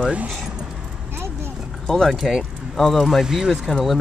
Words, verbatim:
Hold on, Kate. Although my view is kind of limited.